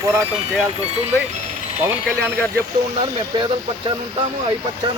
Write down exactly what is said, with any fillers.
పోరాటం చేయాల్సి వస్తుంది. పవన్ కళ్యాణ్ గారు చెప్తూ ఉన్నారు, మేము పేదల పక్షాన ఉంటాము, ఐ పక్షాన